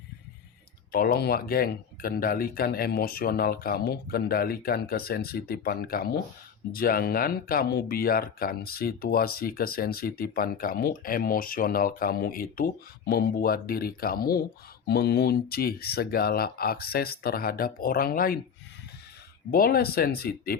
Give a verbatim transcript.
Tolong Wak Geng, kendalikan emosional kamu, kendalikan kesensitifan kamu. Jangan kamu biarkan situasi kesensitifan kamu, emosional kamu itu membuat diri kamu mengunci segala akses terhadap orang lain. Boleh sensitif,